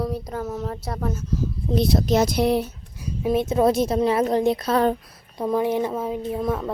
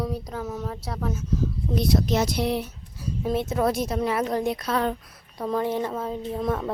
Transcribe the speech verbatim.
મિત્રોમાં મરચાં પણ ઉગી શક્યા છે મિત્રો. હજી તમને આગળ દેખાડ તો મળીએ નવા વિડીયોમાં.